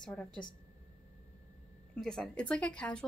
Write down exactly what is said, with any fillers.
sort of just, like I said, it's like a casual